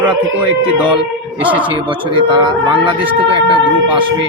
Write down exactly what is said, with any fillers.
থেকেও একটি দল এসেছে এবছরে, তারা বাংলাদেশ থেকে একটা গ্রুপ আসবে,